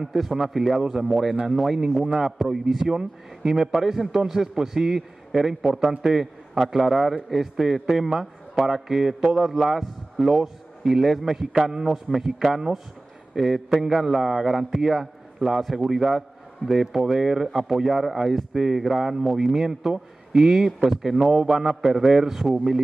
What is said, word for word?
son afiliados de Morena, no hay ninguna prohibición y me parece entonces pues sí era importante aclarar este tema para que todas las, los y les mexicanos, mexicanos eh, tengan la garantía, la seguridad de poder apoyar a este gran movimiento y pues que no van a perder su militancia.